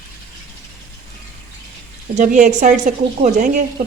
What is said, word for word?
जब ये एक साइड से कुक हो जाएंगे तो